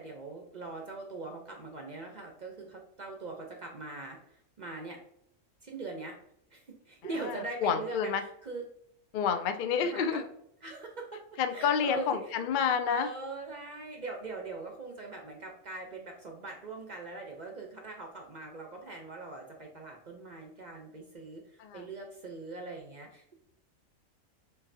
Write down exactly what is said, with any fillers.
เดี๋ยวรอเจ้าตัวเขากลับมาก่อนเนี้ยแล้วค่ะก็คือเขาเจ้าตัวเขาจะกลับมามาเนี่ยสิ้นเดือนเนี้ยเดี๋ยวจะได้ห่วงคืนไหมคือห่วงไหมทีนี้ฉันก็เลี้ยงของฉันมานะเออใช่เดี๋ยวเดี๋ยวเดี๋ยวก็คงจะแบบเหมือนกับกลายเป็นแบบสมบัติร่วมกันแล้วแหละเดี๋ยวก็คือถ้าเขากลับมาเราก็แพลนว่าเราจะไปตลาดต้นไม้กันไปซื้อไปเลือกซื้ออะไรอย่างเงี้ย